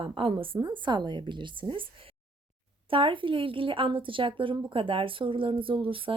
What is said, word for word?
almasını sağlayabilirsiniz. Tarif ile ilgili anlatacaklarım bu kadar. Sorularınız olursa